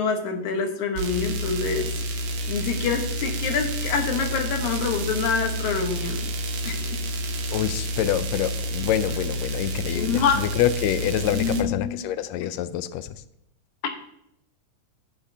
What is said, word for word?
bastante de la astronomía, entonces si quieres, si quieres hacerme perder, no me preguntes nada de astronomía. Uy, pero, pero, bueno, bueno, bueno, increíble. Yo creo que eres la única persona que se hubiera sabido esas dos cosas.